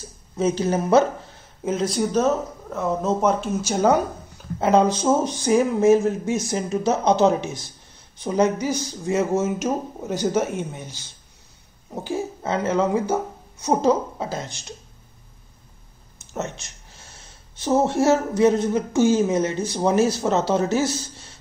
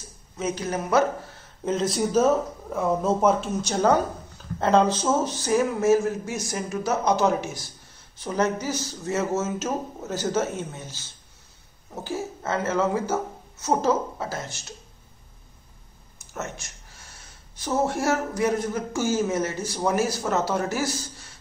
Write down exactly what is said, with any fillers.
vehicle number, will receive the uh, no parking challan, and also same mail will be sent to the authorities. So like this we are going to receive the emails, okay, and along with the photo attached, right. So here we are using the two email I Ds. One is for authorities,